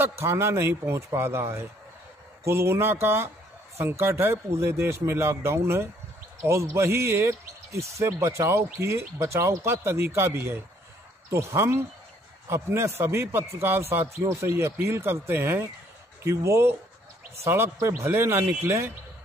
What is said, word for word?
तक खाना नहीं पहुंच पा रहा है। कोरोना का संकट है, पूरे देश में लॉकडाउन है और वही एक इससे बचाव की बचाव का तरीका भी है। तो हम अपने सभी पत्रकार साथियों से ये अपील करते हैं कि वो सड़क पे भले ना निकलें